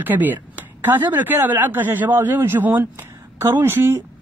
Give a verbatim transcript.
كبير. كاتب لك هنا بالعنكش يا شباب زي ما تشوفون كرونشي